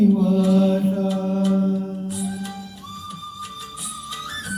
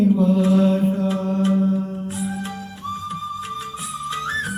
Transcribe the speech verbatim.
నివాస